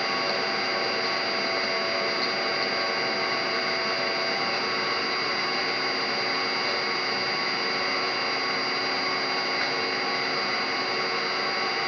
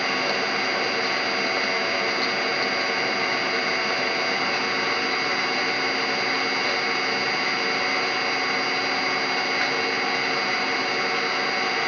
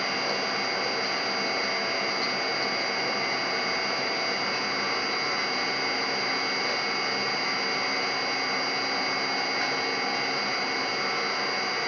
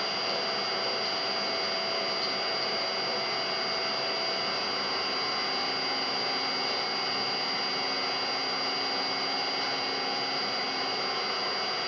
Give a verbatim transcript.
(no speech)